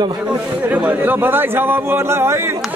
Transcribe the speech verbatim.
Lo badai sama buat lah,